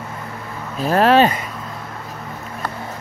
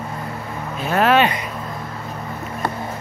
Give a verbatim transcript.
Yeah.